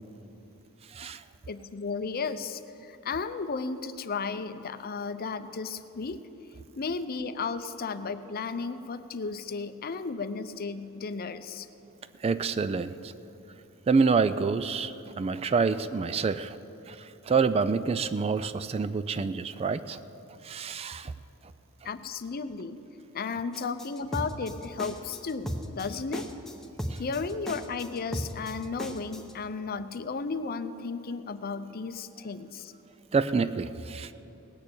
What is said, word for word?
It really is. I'm going to try th- uh, that this week. Maybe I'll start by planning for Tuesday and Wednesday dinners. Excellent. Let me know how it goes. I might try it myself. It's all about making small, sustainable changes, right? Absolutely. And talking about it helps too, doesn't it? Hearing your ideas and knowing I'm not the only one thinking about these things. Definitely.